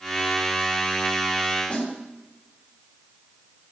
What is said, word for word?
(no speech)